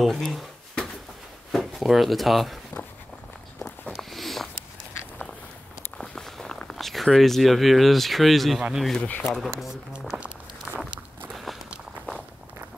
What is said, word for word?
Or at the top. It's crazy up here. This is crazy. I need to get a shot of that water tower.